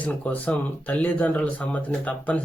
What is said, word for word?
కోసం తల్లిదండ్రుల సమ్మతిని తప్పని